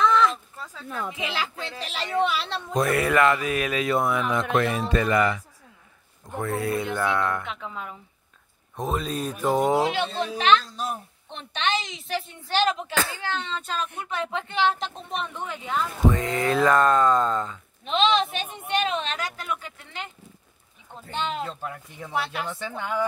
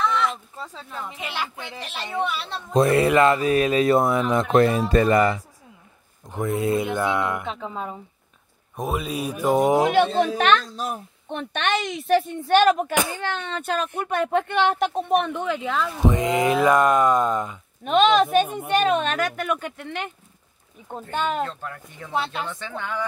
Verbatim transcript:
Ah, cosas no, que la cuente la Johanna. Juela, dile Johanna, cuéntela. Juela. Nunca, camarón. Julito. Julio, contá, contá y sé sincero porque a mí me van a echar la culpa después que hasta con vos anduve, diablo. Juela. No, sé sincero, agárrate lo que tenés y contá. Yo para aquí, yo no, yo no sé nada.